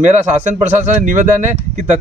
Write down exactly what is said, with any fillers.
मेरा शासन प्रशासन से निवेदन है कि